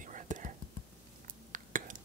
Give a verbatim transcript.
Right there. Good.